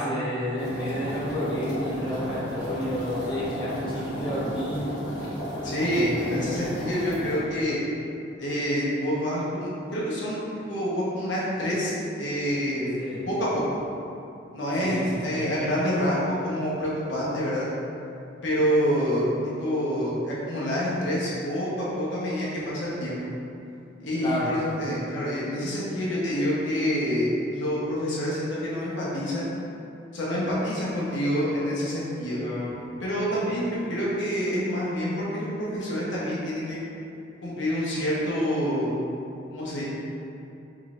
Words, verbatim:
Sí, ese sentido yo creo que eh, vos vas cum- creo que son tipo vos un estrés eh, poco a poco. No es eh, a grandes rasgos como preocupante, ¿verdad? Pero tipo acumular estrés poco a poco a medida que pasa el tiempo. Y por, es- Claro. eh, claro, y en ese sentido yo te digo que los profesores siento que no empatizan, o sea, no empatizan contigo en ese sentido. Claro. Pero también yo creo que es más bien porque los profesores también tienen que cumplir un cierto, ¿cómo se dice?